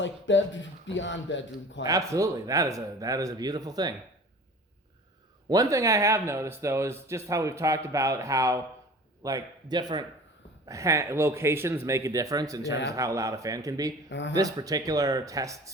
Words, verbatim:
like bed beyond bedroom quiet. Absolutely, that is a that is a beautiful thing. One thing I have noticed though is just how we've talked about how like different ha- locations make a difference in terms yeah. of how loud a fan can be. Uh-huh. This particular test